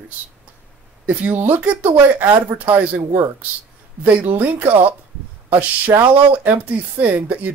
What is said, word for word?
If you look at the way advertising works, they link up a shallow, empty thing that you